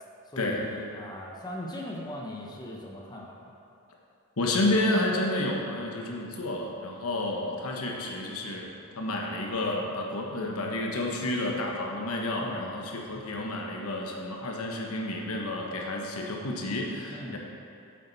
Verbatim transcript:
所以对，啊、像这种情况，你是怎么看法呢？我身边还真的有朋友就这么做了，然后他确实就是他买了一个把国呃把这个郊区的大房子卖掉，然后去和平买了一个什么二三十平米，为了给孩子解决户籍，嗯